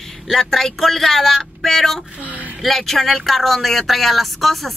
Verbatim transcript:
la trae colgada, pero la echó en el carro donde yo traía las cosas.